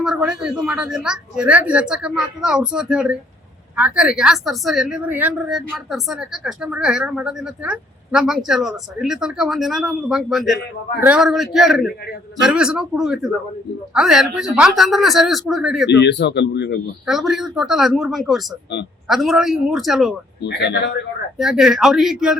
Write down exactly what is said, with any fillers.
ಕಸ್ಟಮರ್ಗಳಿಗೆ ಇದು ಮಾಡೋದಿಲ್ಲ, ರೇಟ್ ಹೆಚ್ಚ ಕಮ್ಮಿ ಆಗ್ತದ ಅವ್ರಸು ಅಂತ ಹೇಳ್ರಿ. ಹಾಕರಿ ಗ್ಯಾಸ್ ತರ್ಸರಿ ಎಲ್ಲಿದ್ರು ಏನ್ರ ರೇಟ್ ಮಾಡಿ ತರ್ಸಲಿಕ್ಕೆ ಕಸ್ಟಮರ್ಗೆ ಹೈರಾಣ ಮಾಡೋದಿಲ್ಲ ಅಂತ ಹೇಳಿ ನಮ್ಮ ಬಂಕ್ ಚಾಲು ಅದ ಸರ್. ಇಲ್ಲಿ ತನಕ ಒಂದಿನ ನಮ್ದು ಬಂಕ್ ಬಂದಿಲ್ಲ. ಡ್ರೈವರ್ಗಳಿಗೆ ಕೇಳ್ರಿ ನೀವು, ಸರ್ವಿಸ್ ನಾವು ಕುಡುಗಿತ್ತಿದ್ದಾವೆ. ಅದು ಎಲ್ ಪಿ ಜಿ ಬಂತ್ ಅಂದ್ರೆ ಸರ್ವಿಸ್ ಕುಡುಗ್ ರೆಡಿ ಇತ್ತು. ಕಲಬುರಗಿ ಟೋಟಲ್ ಹದಿಮೂರು ಬಂಕ್ ಅವ್ರಿ ಸರ್. ಹದಿಮೂರೊಳಗೆ ಮೂರ್ ಚಾಲು ಅವ್ರಿಗೆ ಕೇಳ್ರಿ.